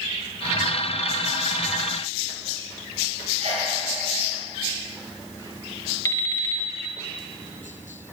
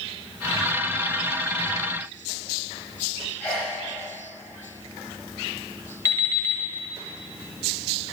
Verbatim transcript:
(no speech)